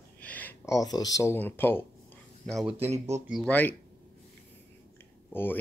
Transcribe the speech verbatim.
author of Soul on the Pole. Now, with any book you write or